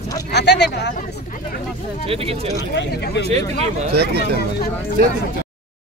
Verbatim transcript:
చేతికి చేతికి చేతికి